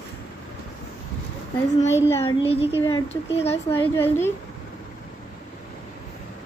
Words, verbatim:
Guys हमारी लाडली जी की भी हट चुकी है गाइस हमारी ज्वेलरी।